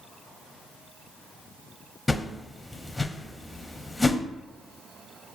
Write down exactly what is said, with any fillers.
(no speech)